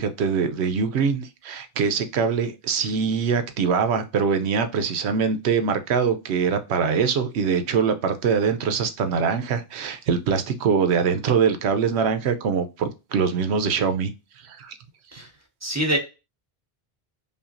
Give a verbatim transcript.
fíjate, de, de Ugreen, que ese cable sí activaba, pero venía precisamente marcado que era para eso, y de hecho la parte de adentro es hasta naranja. El plástico de adentro del cable es naranja, como por los mismos de Xiaomi. Sí, de